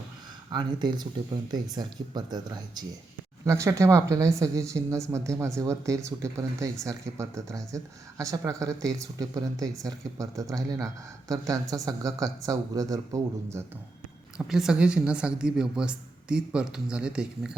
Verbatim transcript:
आणि तेल सुटेपर्यंत एकसारखी परतत राहायची आहे. लक्षात ठेवा, आपल्याला हे सगळे जिन्नस मध्यम आचेवर तेल सुटेपर्यंत एकसारखे परतत राहायचे. अशा प्रकारे तेल सुटेपर्यंत एकसारखे परतत राहिले ना तर त्यांचा सगळा कच्चा उग्र दर्प उडून जातो. आपले सगळे जिन्नस अगदी व्यवस्थित परतून झालेत, एकमेकांना